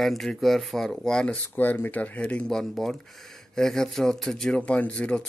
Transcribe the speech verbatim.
and required for one square meter herringbone bond এক্ষেত্রে হচ্ছে zero point zero